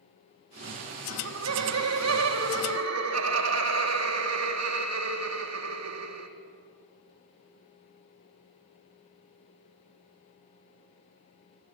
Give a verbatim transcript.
(no speech)